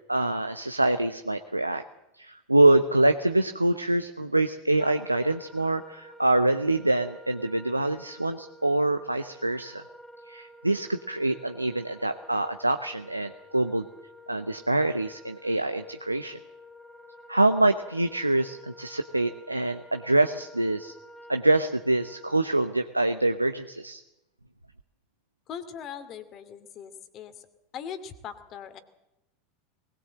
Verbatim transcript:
uh, societies might react. Would collectivist cultures embrace A I guidance more uh, readily than individualist ones, or vice versa? This could create uneven adapt, uh, adoption and global uh, disparities in A I integration. How might futurists anticipate and address this address these cultural dif- uh, divergences? Cultural divergences is a huge factor